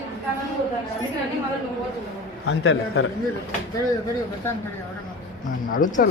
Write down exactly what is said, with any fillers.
అంతేలే సరే అడుగుతా